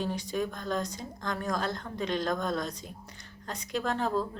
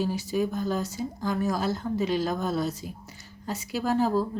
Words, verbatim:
নিশ্চয়ই ভালো আছেন। আমিও আলহামদুলিল্লাহ ভালো আছি। আজকে বানাবো